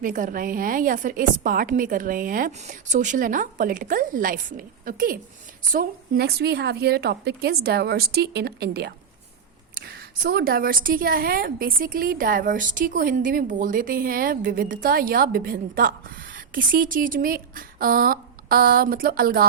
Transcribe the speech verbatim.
में कर रहे हैं या फिर इस पार्ट में कर रहे हैं, सोशल है ना पॉलिटिकल लाइफ में। Okay, so next we have here topic is diversity in India. So diversity क्या है? बेसिकली डाइवर्सिटी को हिंदी में बोल देते हैं विविधता या विभिन्नता। किसी चीज़ में आ, आ, मतलब अलगाव